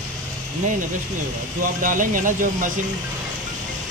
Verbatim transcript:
नहीं नहीं वेस्ट नहीं होगा, जो आप डालेंगे ना, जो मशीन